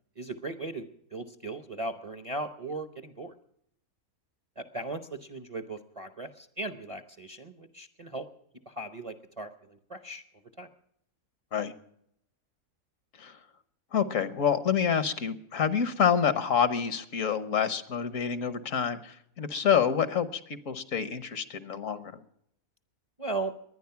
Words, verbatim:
is a great way to build skills without burning out or getting bored. That balance lets you enjoy both progress and relaxation, which can help keep a hobby like guitar feeling fresh over time. Right. Okay, well, let me ask you, have you found that hobbies feel less motivating over time? And if so, what helps people stay interested in the long run? Well,